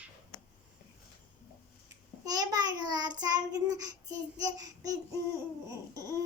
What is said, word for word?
Merhaba arkadaşlar. Bugün sizde bir